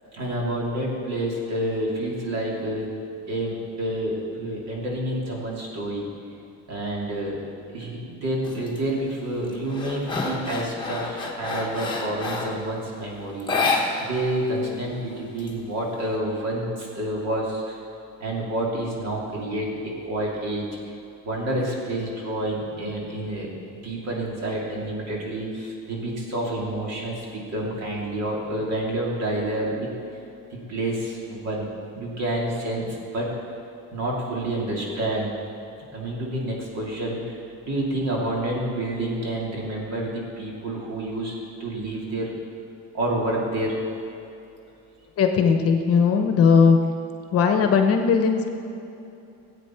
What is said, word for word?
and about that place uh, feels like uh, a, uh, entering in someone's story, and uh, there, there if uh, you may feel as stuck as you are following someone's memory, they constant between what uh, once uh, was and what is now create a quiet age. Wonder is placed drawing in, in a deeper inside, and immediately the mix of emotions become kindly or uh, kindly or dire with the place one you can sense but not fully understand. Coming to the next question, do you think abandoned building can remember the people who used to live there or work there? Definitely, you know, the while abandoned buildings